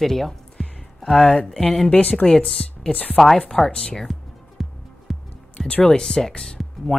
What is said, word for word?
video. Uh, and, and basically it's, it's five parts here. It's really six. One